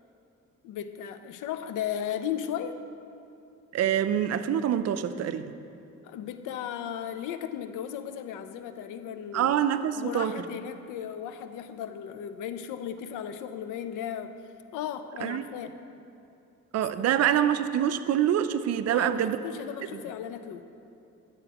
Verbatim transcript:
اشرح ده قديم شويه. آه من ألفين وتمنتاشر تقريبا. بتاع اللي هي كانت متجوزه وجوزها بيعذبها تقريبا. اه نفس وراحت هناك واحد يحضر باين شغل، يتفق على شغل باين لا اه عارفاه. اه ده بقى لو ما شفتيهوش كله شوفيه، ده بقى بجد. مش ده بشوف اعلانات له.